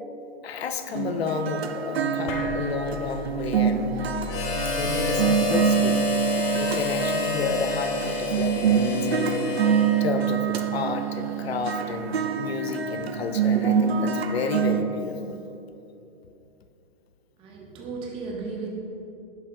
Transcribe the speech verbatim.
has come a long, uh, come a long, long way. And when you listen closely, you can actually hear the heartbeat of Lebanon itself in terms of its art and craft and music and culture. And I think that's very, very beautiful.